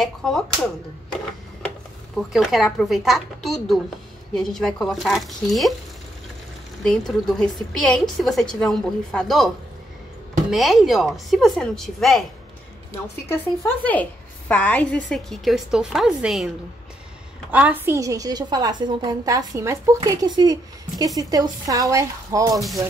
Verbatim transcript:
É colocando. Porque eu quero aproveitar tudo. E a gente vai colocar aqui dentro do recipiente. Se você tiver um borrifador, melhor. Se você não tiver, não fica sem fazer. Faz esse aqui que eu estou fazendo. Ah, sim, gente, deixa eu falar. Vocês vão perguntar assim, mas por que que esse, que esse teu sal é rosa?